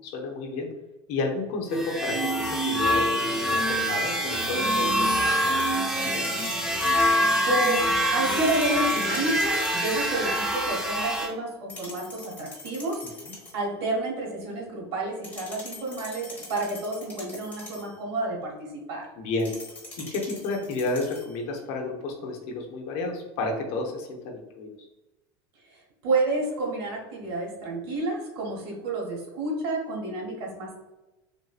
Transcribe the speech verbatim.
Suena muy bien. ¿Y algún consejo para que estas actividades no se sientan pesadas, sobre todo en niños o niñas pequeñas? Pues hay que hacerlas dinámicas, debe que el equipo proponga temas o formatos atractivos, Ujú. alterna entre sesiones grupales y charlas informales para que todos encuentren una forma cómoda de participar. Bien. ¿Y qué tipo de actividades recomiendas para grupos con estilos muy variados, para que todos se sientan incluidos? Puedes combinar actividades tranquilas como círculos de escucha con dinámicas más